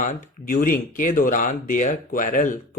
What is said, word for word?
during के दौरान their quarrel